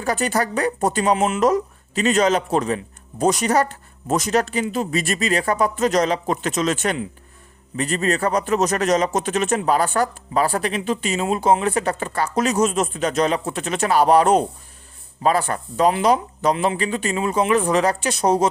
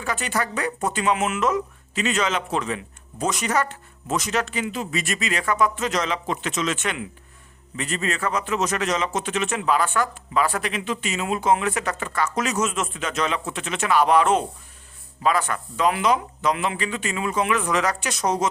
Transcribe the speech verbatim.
কাছেই থাকবে প্রতিমা মণ্ডল, তিনি জয়লাভ করবেন। বসিরহাট বসিরহাট কিন্তু বিজেপি রেখাপাত্র জয়লাভ করতে চলেছেন, বিজেপি রেখাপাত্র বসিরহাটে জয়লাভ করতে চলেছেন। বারাসাত বারাসাতে কিন্তু তৃণমূল কংগ্রেসের ডাক্তার কাকলি ঘোষ দস্তিদার জয়লাভ করতে চলেছেন আবারও বারাসাত। দমদম দমদম কিন্তু তৃণমূল কংগ্রেস ধরে রাখছে সৌগত